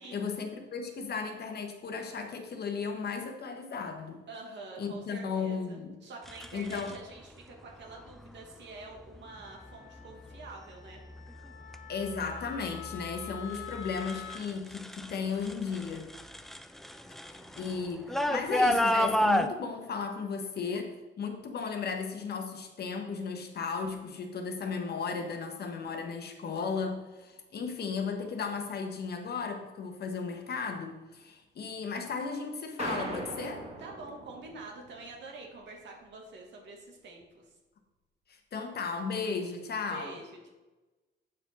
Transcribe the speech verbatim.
Eu vou sempre pesquisar na internet por achar que aquilo ali é o mais atualizado. Aham, com certeza. Então Só que na internet a então gente fica com aquela dúvida se é uma fonte confiável, né? exatamente, né, esse é um dos problemas que que que tem hoje em dia. E mas é isso, Jéssica, muito bom falar com você, muito bom lembrar desses nossos tempos nostálgicos, de toda essa memória, da nossa memória na escola. Enfim, eu vou ter que dar uma saidinha agora, porque eu vou fazer o mercado, e mais tarde a gente se fala, pode ser? Tá bom, combinado. Também adorei conversar com você sobre esses tempos. Então tá, um beijo, tchau. Beijo.